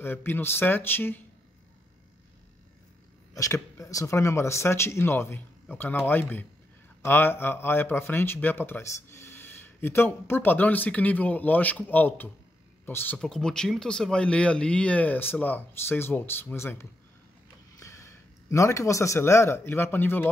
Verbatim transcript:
é, pino sete, acho que é, se não falar a memória, sete e nove, é o canal A e B. A, a, a é para frente, B é para trás. Então, por padrão, ele fica em nível lógico alto. Então, se você for com o multímetro, você vai ler ali, é, sei lá, seis volts, um exemplo. Na hora que você acelera, ele vai para nível lógico